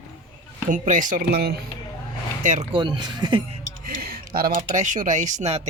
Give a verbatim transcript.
compressor ng aircon para ma-pressurize natin